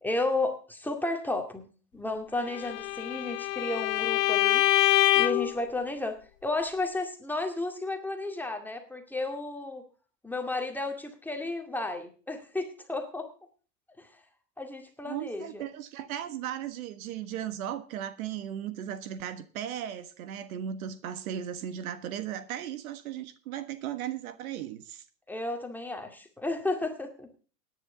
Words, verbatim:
Eu super topo. Vamos planejando sim, a gente cria um grupo ali e a gente vai planejando. Eu acho que vai ser nós duas que vai planejar, né? Porque o, o meu marido é o tipo que ele vai. Então, a gente Com planeja. certeza, acho que até as varas de, de, de anzol, porque lá tem muitas atividades de pesca, né? Tem muitos passeios assim de natureza, até isso eu acho que a gente vai ter que organizar para eles. Eu também acho.